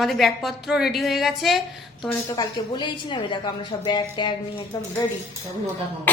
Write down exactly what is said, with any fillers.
আমাদের ব্যাগপত্র রেডি হয়ে গেছে, তোমাদের তো কালকে বলেইছিলাম। দেখো আমরা সব ব্যাগ ট্যাগ নিয়ে একদম রেডি।